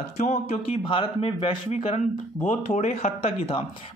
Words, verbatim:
क्यों? क्योंकि भारत में वैश्वीकरण बहुत थोड़े हद तक ही था।